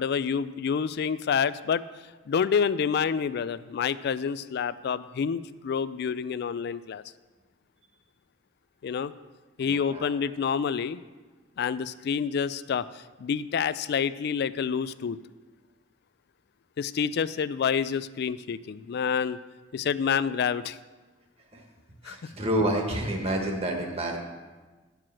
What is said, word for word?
whatever you you saying facts, but don't even remind me, brother. My cousin's laptop hinge broke during an online class. You know, he opened it normally, and the screen just uh, detached slightly like a loose tooth. His teacher said, "Why is your screen shaking?" Man, he said, "Ma'am, gravity." Bro, I can imagine that embarrassment.